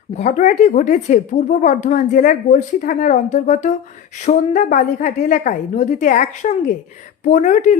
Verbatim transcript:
ঘটনাটি ঘটেছে পূর্ব বর্ধমান জেলার গলসি থানার অন্তর্গত সন্ধ্যা বালিঘাট এলাকায়। নদীতে একসঙ্গে পনেরোটি